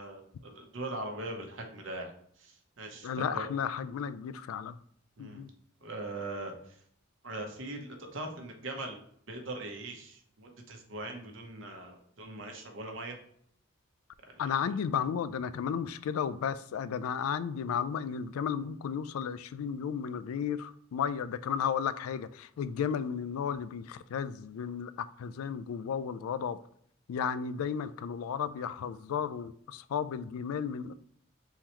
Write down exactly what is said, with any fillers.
الدول العربية بالحجم ده يعني. ماشي طب لا آه، احنا حجمنا كبير فعلا. مم. آه، آه، في تعرف إن الجمل بيقدر يعيش مدة أسبوعين بدون آه، بدون ما يشرب ولا مية انا يعني. عندي المعلومه ده، انا كمان مش كده وبس، ده انا عندي معلومه ان الجمل ممكن يوصل ل عشرين يوم من غير ميه. ده كمان هقول لك حاجه، الجمل من النوع اللي بيخزن الاحزان جواه والغضب. يعني دايما كانوا العرب يحذروا اصحاب الجمال من